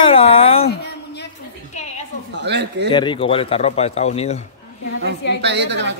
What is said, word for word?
A ver, ¿qué? Qué rico huele esta ropa de Estados Unidos. Un pedito que me